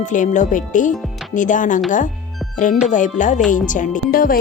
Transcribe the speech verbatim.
ఫ్లేమ్లో పెట్టి నిదానంగా రెండు వైపులా వేయించండి. రెండో వైపు